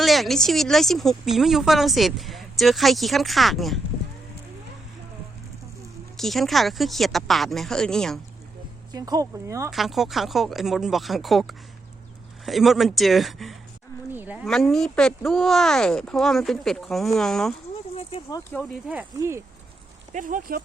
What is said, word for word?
แรกในชีวิตเลยสิบหกปีมาอยู่ฝรั่งเศสเจอใครขี่ขั้นขากเนี่ยขี่ขั้นขากก็คือเขียดตะปาดไหมเขาเอิ้นอีหยังเขียงโคกอย่างเงี้ยคางโคกคางโคกไอ้มดบอกคางโคกไอ้มดมันเจอมันมีเป็ดด้วยเพราะว่ามันเป็นเป็ดของเมืองเนาะทำไมเป็ดหัวเขียวดีแท้พี่เป็ดหัวเขียว